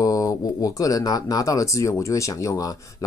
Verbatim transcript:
我我个人拿拿到了资源，我就会想用啊。